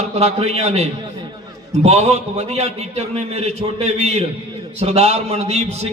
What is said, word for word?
ਰੱਖ ਰਹੀਆਂ ਨੇ। ਬਹੁਤ ਵਧੀਆ ਟੀਚਰ ਨੇ ਮੇਰੇ ਛੋਟੇ ਵੀਰ ਸਰਦਾਰ ਮਨਦੀਪ ਸਿੰਘ